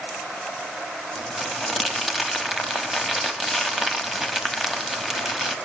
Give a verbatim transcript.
(no speech)